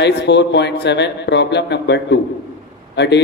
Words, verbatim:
Exercise four point seven, problem number two. A day